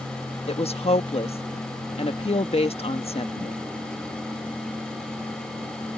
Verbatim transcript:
It was hopeless, an appeal based on sentiment.